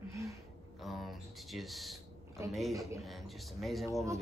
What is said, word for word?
um, just amazing, man. Just amazing woman.